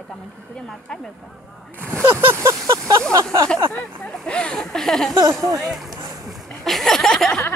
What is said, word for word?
Tamanho que podia matar, meu pai.